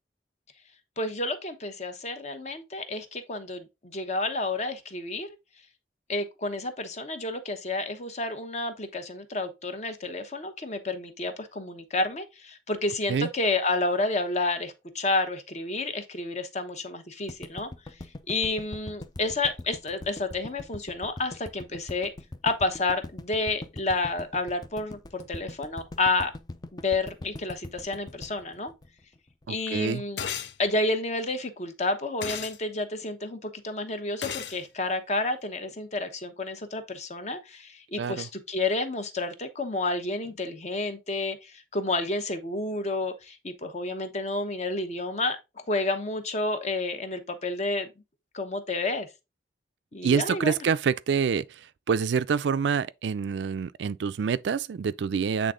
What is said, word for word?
Pues yo lo que empecé a hacer realmente es que cuando llegaba la hora de escribir, eh, con esa persona, yo lo que hacía es usar una aplicación de traductor en el teléfono que me permitía, pues, comunicarme, porque siento Okey. que a la hora de hablar, escuchar o escribir, escribir está mucho más difícil, ¿no? Y, mm, esa esta estrategia me funcionó hasta que empecé a pasar de la hablar por por teléfono a ver y que las citas sean en persona, ¿no? Okey. Y, mm, ya ahí el nivel de dificultad, pues, obviamente ya te sientes un poquito más nervioso porque es cara a cara, tener esa interacción con esa otra persona y, pues, Claro. tú quieres mostrarte como alguien inteligente, como alguien seguro y, pues, obviamente no dominar el idioma juega mucho, eh, en el papel de cómo te ves. Y ¿Y ya, esto crees que ya. afecte, pues, de cierta forma en en tus metas de tu día